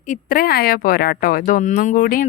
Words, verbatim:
ഇത്രയായാൽ പോരാട്ടോ, ഇതൊന്നും കൂടി